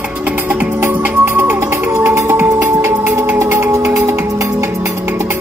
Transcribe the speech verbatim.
(no speech)